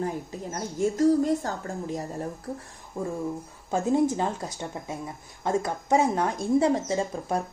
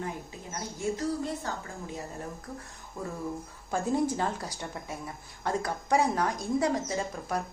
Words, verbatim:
ஆகிட்டு என்னால் எதுவுமே சாப்பிட முடியாத அளவுக்கு ஒரு பதினஞ்சு நாள் கஷ்டப்பட்டேங்க. அதுக்கப்புறம் தான் இந்த மெத்தடை ப்ரிப்பேர்